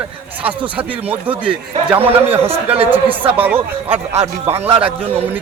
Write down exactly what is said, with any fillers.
স্বাস্থ্যসাথীর মধ্য দিয়ে যেমন আমি হসপিটালে চিকিৎসা পাবো আর আর বাংলার একজন অগ্নি